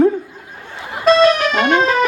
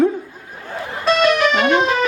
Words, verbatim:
(no speech)